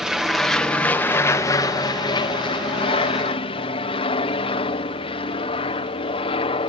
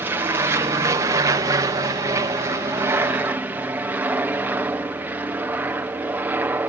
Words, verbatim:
(no speech)